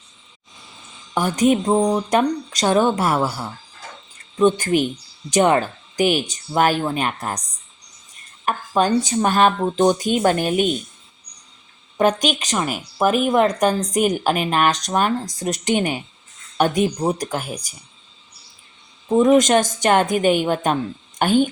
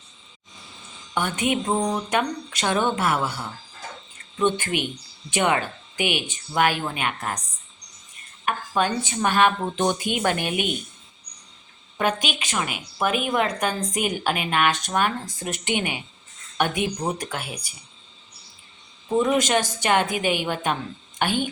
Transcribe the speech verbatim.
અધિભૂતમ ક્ષરોભાવ, પૃથ્વી, જળ, તેજ, વાયુ અને આકાશ. આ પંચ મહાભૂતોથી બનેલી પ્રતિક્ષણે પરિવર્તનશીલ અને નાશવાન સૃષ્ટિને અધિભૂત કહે છે. પુરુષશ્ચાધિદૈવતમ, અહીં